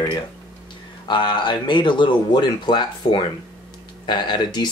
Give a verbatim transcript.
area. Uh, I've made a little wooden platform uh, at a decent